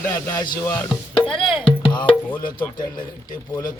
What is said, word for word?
దాసివాడు ఆ పూలతో కట్టి పూల